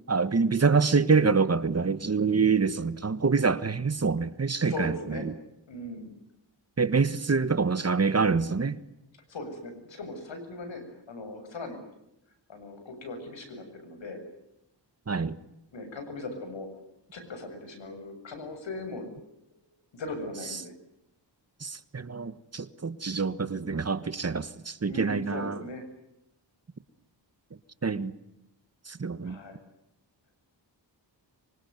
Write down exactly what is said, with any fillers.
あ、ビ、ビザなしで行けるかどうかって大事ですよね。観光ビザは大変ですもんね。大使館行かそうないとね。ですね。うん。で、面接とかも確かアメリカあるんですよね。そうですね。しかも最近はね、あの、さらに、あの、国境は厳しくなってるので、はい。ね、観光ビザとかも却下されてしまう可能性もゼロではないので、それも、ちょっと事情が全然変わってきちゃいます。ちょっといけないうん、そうですな。ね。行きたいんですけどね。はい。